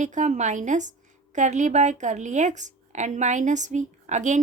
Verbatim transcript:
का माइनस करली बाय करली x and minus we. Again